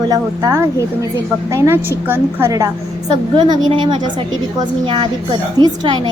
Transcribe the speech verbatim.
होता. हे तुम्ही जे बघताय ना चिकन खरडा, सगळं नवीन आहे माझ्यासाठी, बिकॉज मी याआधी कधीच ट्राय नाही